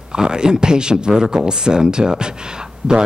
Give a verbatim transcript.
uh, impatient verticals, and uh, but